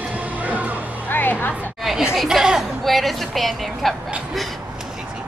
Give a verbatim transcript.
Alright, awesome. Alright, okay, so where does the band name come from?